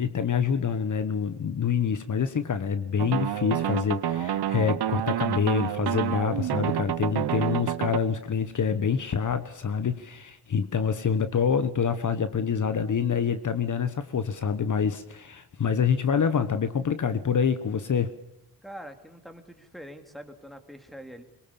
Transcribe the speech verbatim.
e tá me ajudando, né, no, no início. Mas assim, cara, é bem difícil fazer, é, cortar cabelo, fazer barba, sabe, cara? Tem, um- tem uns cara, uns clientes que é bem chato, sabe? Então, assim, eu ainda tô, tô na fase de aprendizado ali, né? E ele tá me dando essa força, sabe? Mas, mas a gente vai levando, tá bem complicado. E por aí, com você? Cara, aqui não tá muito diferente, sabe? Eu tô na peixaria ali.